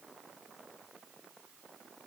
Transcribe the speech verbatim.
(no speech)